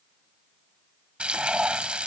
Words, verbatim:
(no speech)